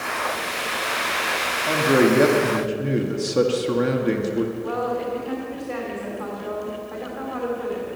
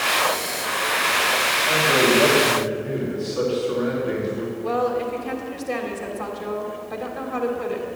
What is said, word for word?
Andre Yevanovich knew that such surroundings would... Well, if you can't understand, he said Sancho, I don't know how to put it.